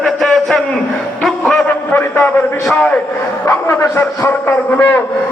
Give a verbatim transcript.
চেয়েছেন। দুঃখ এবং পরিতাপের বিষয় বাংলাদেশের সরকারগুলো